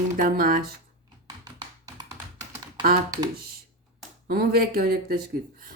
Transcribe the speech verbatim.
em Damasco. Atos. Vamos ver aqui onde é que está escrito.